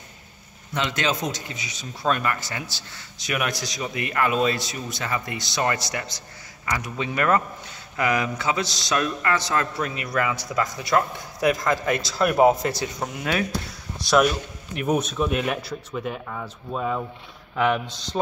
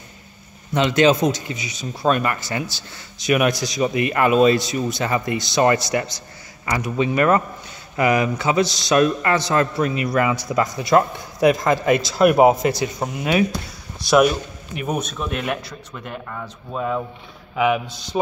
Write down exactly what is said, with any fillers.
Now the D L forty gives you some chrome accents, so you'll notice you've got the alloys, you also have the side steps and a wing mirror um, covers. So as I bring you round to the back of the truck, they've had a tow bar fitted from new, so you've also got the electrics with it as well. Um,